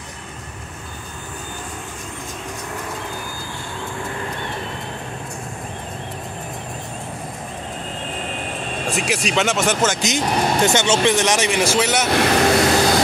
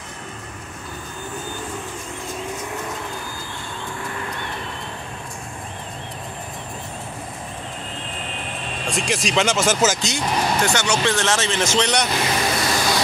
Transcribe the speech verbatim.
Así que si van a pasar por aquí, César López de Lara y Venezuela,